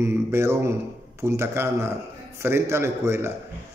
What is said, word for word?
Verón, Punta Cana, frente a la escuela.